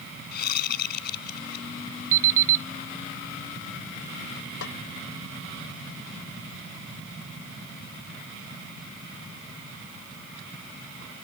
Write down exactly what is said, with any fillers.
(no speech)